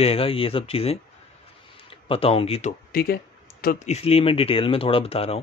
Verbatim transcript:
रहेगा ये सब चीज़ें पता होंगी तो, ठीक है। तो इसलिए मैं डिटेल में थोड़ा बता रहा हूँ।